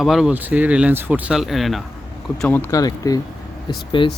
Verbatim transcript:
আবার বলছি Reliance futsal arena খুব চমৎকার একটি স্পেস।